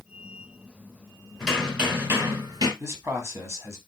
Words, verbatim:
This process has